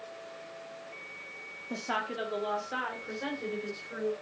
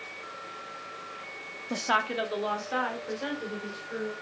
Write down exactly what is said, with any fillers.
The socket of the lost eye presented, it is true,